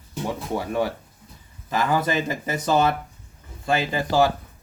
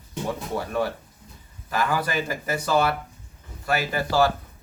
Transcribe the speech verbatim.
หมดขวดโลดถ้าเฮาใส่แต่ซอสใส่แต่ซอส